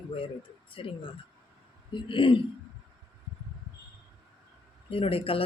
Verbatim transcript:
உயருது. சரிங்களா? இதனுடைய கலர்